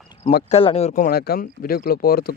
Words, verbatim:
மக்கள் அனைவருக்கும் வணக்கம். வீடியோக்குள்ளே போகிறதுக்கு